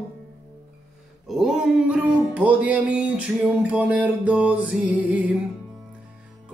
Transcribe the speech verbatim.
un gruppo di amici un po' nerdosi